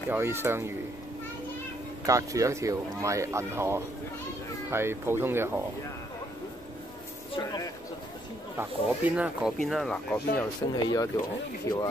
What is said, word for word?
有啲雙魚，隔住一條唔係銀河，係普通嘅河。嗱嗰邊啦，嗰邊啦，嗱嗰邊又升起咗條橋啊！